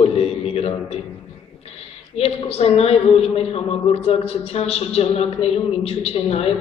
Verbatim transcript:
Immigrante. Եվ կուզենայի, որ մեր համագործակցության շրջանակներում ինչու՞ չէ նաև